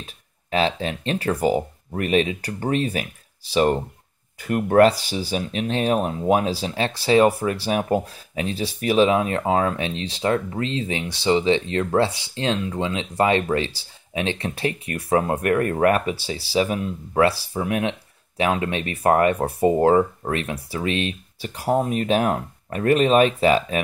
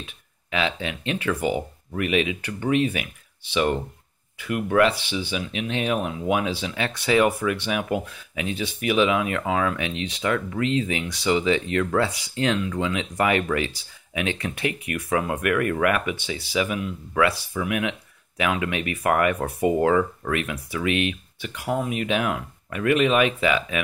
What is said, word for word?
at an interval related to breathing. So two breaths is an inhale and one is an exhale, for example, and you just feel it on your arm and you start breathing so that your breaths end when it vibrates. And it can take you from a very rapid, say seven breaths per minute, down to maybe five or four or even three to calm you down. I really like that. And